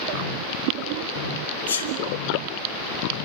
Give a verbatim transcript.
(no speech)